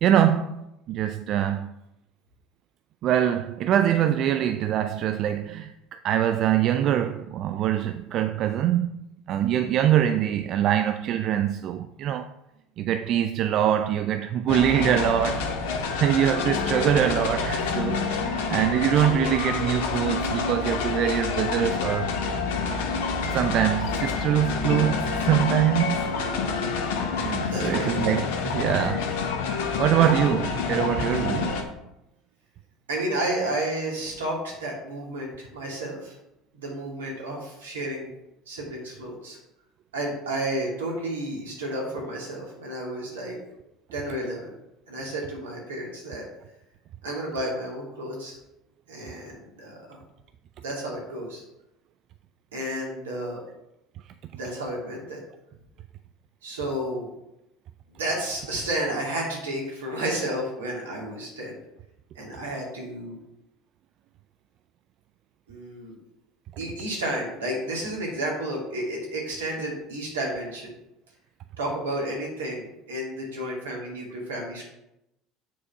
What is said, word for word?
You know, just uh, well, it was it was really disastrous. Like I was a younger uh, version cou- cousin, uh, y- younger in the uh, line of children. So you know, you get teased a lot, you get bullied a lot, you have to struggle a lot. So, and you don't really get new clothes because you have to wear your brothers or sometimes sisters' clothes. Sometimes, so it is like yeah. What about you? Share about your views. I mean, I, I stopped that movement myself, the movement of sharing siblings' clothes. I, I totally stood up for myself when I was like ten or eleven. And I said to my parents that I'm going to buy my own clothes. And uh, that's how it goes. And uh, that's how it went then. So that's a stand I had to take for myself when I was ten. And I had to. Mm, e- each time, like this is an example of it, it extends in each dimension. Talk about anything in the joint family, nuclear family